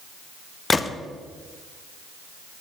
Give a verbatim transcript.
(no speech)